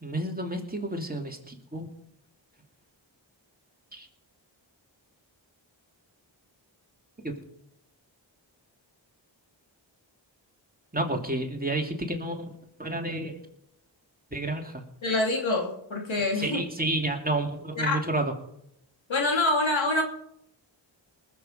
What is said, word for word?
No es doméstico, pero se domesticó. ¿Qué? No, porque ya dijiste que no no era de, de granja. Te la digo, porque... Sí, sí, ya, no, Ya. mucho rato. Bueno, no, una, una